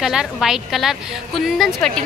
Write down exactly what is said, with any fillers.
colour white colour కుందన్స్ పెట్టి